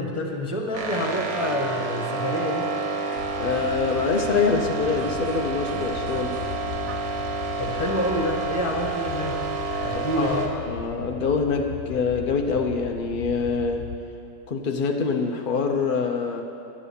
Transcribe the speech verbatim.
definición de la ما لسه راجع السفرية لسه راجع من مصر وأسوان. حلو أوي ده، إيه عملت إيه هناك؟ آه الجو هناك جامد أوي يعني. كنت زهقت من حوار